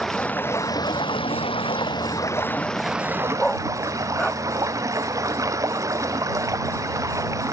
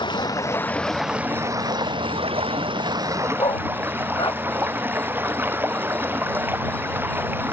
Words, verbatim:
(no speech)